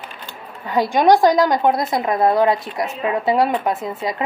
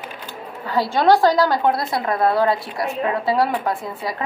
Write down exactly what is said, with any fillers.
Ay, yo no soy la mejor desenredadora, chicas, pero ténganme paciencia.